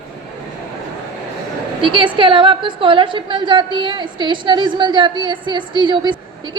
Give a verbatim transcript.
ठीक है। इसके अलावा आपको स्कॉलरशिप मिल जाती है, स्टेशनरीज मिल जाती है एस सी एस टी जो भी, ठीक है।